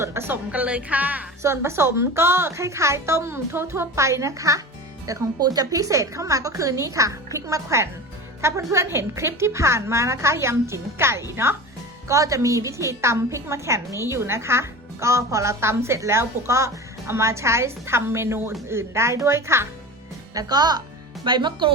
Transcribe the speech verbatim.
ส่วนผสมกันเลยค่ะส่วนผสมก็คล้ายๆต้มทั่วๆไปนะคะแต่ของปูจะพิเศษเข้ามาก็คือนี่ค่ะพริกมะแขวนถ้าเพื่อนๆเห็นคลิปที่ผ่านมานะคะยำจิ๋มไก่เนาะก็จะมีวิธีตำพริกมะแขวนนี้อยู่นะคะก็พอเราตำเสร็จแล้วปูก็เอามาใช้ทำเมนูอื่นๆได้ด้วยค่ะแล้วก็ใบมะกรูด